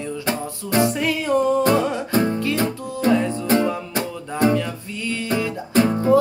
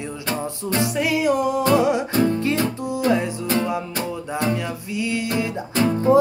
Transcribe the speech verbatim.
Deus nosso Senhor, que Tu és o amor da minha vida.